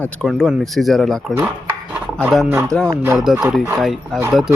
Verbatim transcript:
ಹಚ್ಕೊಂಡು ಒಂದು ಮಿಕ್ಸಿ ಜಾರಲ್ಲಿ ಹಾಕ್ಕೊಳ್ಳಿ. ಅದಾದ ನಂತರ ಒಂದು ಅರ್ಧ ತುರಿ ಕಾಯಿ ಅರ್ಧ ತುರಿ